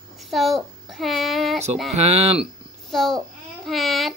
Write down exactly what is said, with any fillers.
สุภาพสุภาพสุภาพ